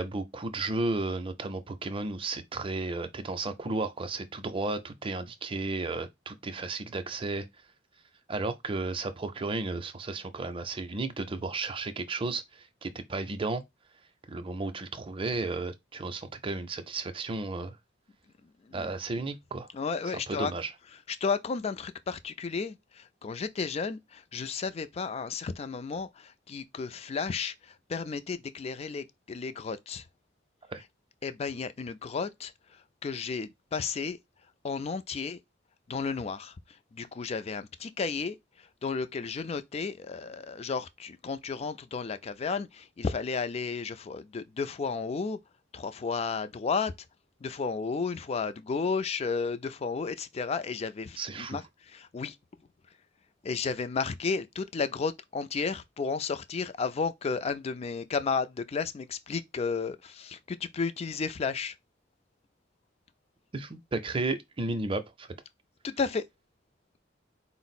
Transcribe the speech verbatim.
Il y a beaucoup de jeux, heu, notamment Pokémon où c'est très, heu, tu dans un couloir quoi, c'est tout droit, tout est indiqué, heu, tout est facile d'accès. Alors que ça procurait une sensation quand même assez unique de devoir chercher quelque chose qui était pas évident. Le moment où tu le trouvais, heu, tu ressentais quand même une satisfaction, heu, assez unique quoi. Ouais, C'est ouais, un je te peu rac- dommage. je te raconte d'un truc particulier. Quand j'étais jeune, je savais pas à un certain moment qui, que Flash permettait d'éclairer les, les grottes. Ouais. Eh ben, il y a une grotte que j'ai passée en entier dans le noir. Du coup, j'avais un petit cahier dans lequel je notais, euh, genre, tu- quand tu rentres dans la caverne, il fallait aller je, fo- deux, deux fois en haut, trois fois à droite, deux fois en haut, une fois à gauche, euh, deux fois en haut, et cetera. Et j'avais, f- C'est fou. mar- oui, et j'avais marqué toute la grotte entière pour en sortir avant qu'un de mes camarades de classe m'explique euh, que tu peux utiliser Flash. C'est fou. Tu créé une minimap en fait. Tout à fait.